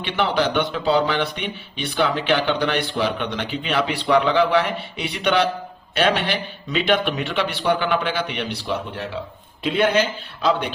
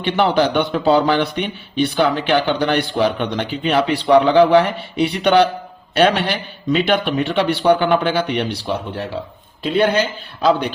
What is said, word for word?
कितना होता है दस पे पावर माइनस तीन, इसका हमें क्या कर देना स्क्वायर कर देना, क्योंकि यहाँ पे स्क्वायर लगा हुआ है। इसी तरह एम है मीटर, तो मीटर का भी स्क्वायर करना पड़ेगा, तो एम स्क्वायर हो जाएगा। क्लियर है। अब देखिए